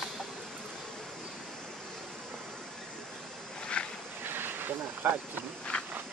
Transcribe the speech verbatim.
Cái này khai